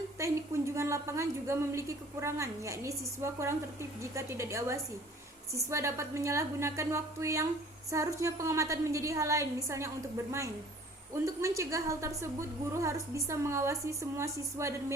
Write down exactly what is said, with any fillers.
Teknik kunjungan lapangan juga memiliki kekurangan, yakni siswa kurang tertib jika tidak diawasi. Siswa dapat menyalahgunakan waktu yang seharusnya pengamatan menjadi hal lain, misalnya untuk bermain. Untuk mencegah hal tersebut, guru harus bisa mengawasi semua siswa dan